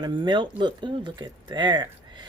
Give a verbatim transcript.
The milk, look, ooh, look at that.